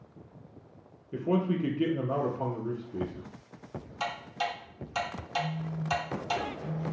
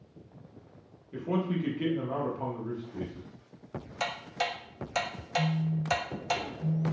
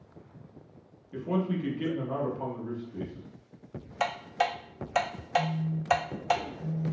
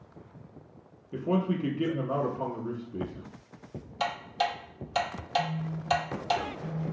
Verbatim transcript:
If once we could get him out upon the roof spaces.